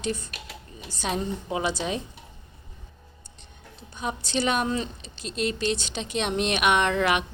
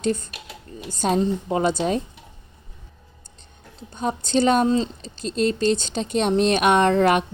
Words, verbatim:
Positive sign বলা যায়। তো ভাবছিলাম কি এই পেজটাকে আমি আর রাখ